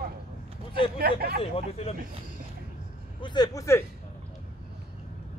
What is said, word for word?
Poussez, poussez, poussez, on va baisser le but. Poussez, poussez.